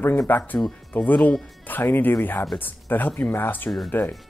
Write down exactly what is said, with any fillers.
Bring it back to the little tiny daily habits that help you master your day.